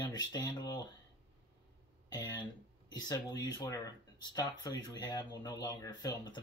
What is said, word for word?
understandable. And he said we'll use whatever stock footage we have. We'll no longer film with the